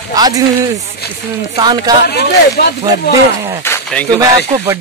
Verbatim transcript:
आज इंसान का बर्थडे है, तो मैं आपको